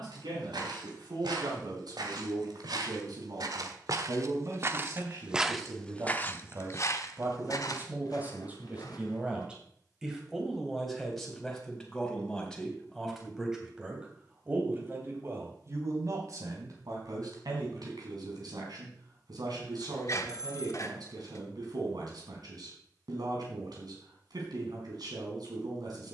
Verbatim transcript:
Together, four gunboats will be ordered to the service in Malta. They will most essentially assist in the reduction approach by preventing small vessels from getting in or out. If all the wise heads had left them to God Almighty after the bridge was broke, all would have ended well. You will not send by post any particulars of this action, as I should be sorry to have any accounts get home before my dispatches. Large mortars, fifteen hundred shells with all necessary